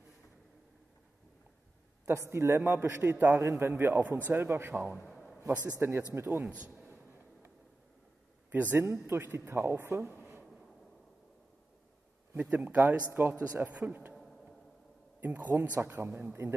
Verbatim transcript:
Das Dilemma besteht darin, wenn wir auf uns selber schauen. Was ist denn jetzt mit uns? Wir sind durch die Taufe mit dem Geist Gottes erfüllt. Im Grundsakrament, in